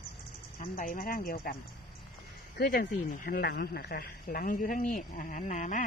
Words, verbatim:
หันใบมาทางเดียวกันคือจังสี่นี่หันหลังนะคะหลังอยู่ทั้งนี้อาหารหนามา